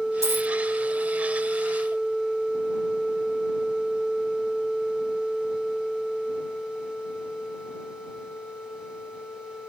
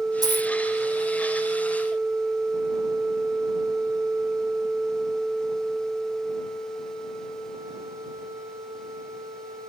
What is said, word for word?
(no speech)